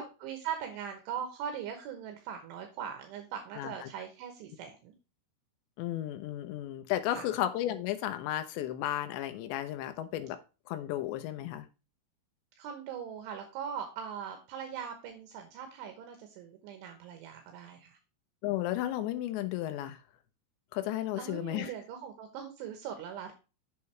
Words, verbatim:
วีซาแต่งงานก็ข้อดีก็คือเงินฝากน้อยกว่า เงินฝากน่าจะใช้แค่ สี่แสน อืม ๆ ๆ แต่ก็ค่คือเขาะ ก็ยังไม่สามารถซื้อบ้าน อะไรอย่างงี้ได้ใช่ไหมคะ? ต้องเป็นแบบคอนโดใช่ไหมคะ? คอนโดค่ะ แล้วก็ อ่า ภรรยาเป็นสัญชาติไทยก็น่าจะซื้อในนามภรรยาก็ได้ค่ะ โอ้ แล้วถ้าเราไม่มีเงินเดือนล่ะ เขาจะให้เราซถ้าไืม้อ่มีไหม? เงินเดือนก็คงต้อง ต้องซื้อสดแล้วล่ะ